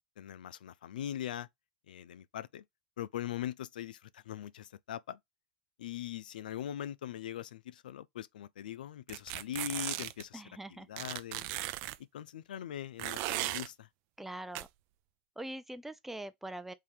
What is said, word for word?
tener más una familia, eh, de mi parte, pero por el momento estoy disfrutando mucho esta etapa. Y si en algún momento me llego a sentir solo, pues, como te digo, empiezo a salir, empiezo a hacer actividades y concentrarme en lo que me gusta. Claro. Oye, ¿y sientes que por haber